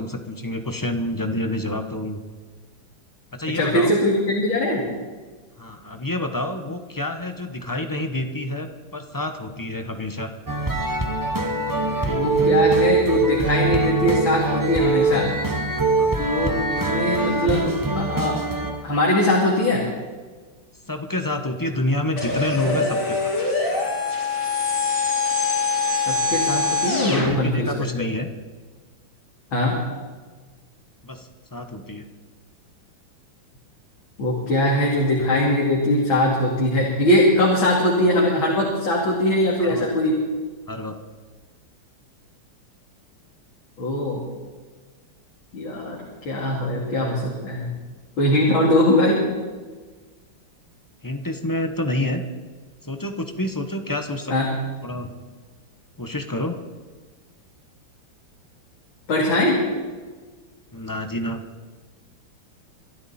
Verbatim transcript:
मुझसे पूछेंगे क्वेश्चन जल्दी जल्दी जवाब दो। अच्छा ये अच्छा फिर बताओ। से पूछ करिए जा रहे हैं। हाँ अब ये बताओ वो क्या है जो दिखाई नहीं देती है पर साथ होती है हमेशा। वो क्या है जो दिखाई नहीं देती है साथ होती है हमेशा। वो इसमें मतलब अ, अ, हमारे भी साथ होती है। सबके साथ होती है, दुनिया में जितने लोग हैं सबके साथ। सबके साथ होती है ये मतलब करने का कुछ कैसे। नहीं है, हाँ बस साथ होती है। वो क्या है जो दिखाई नहीं देती साथ होती है। ये कब साथ होती है, हमें हर वक्त साथ होती है या फिर हर ऐसा वक्त, कोई। हर वक्त। ओ यार क्या है, क्या हो सकता है, कोई हिंट और दो भाई। हिंट इसमें तो नहीं है, सोचो कुछ भी सोचो, क्या सोच सकते हो, हाँ थोड़ा कोशिश करो। परछाई। ना जी ना।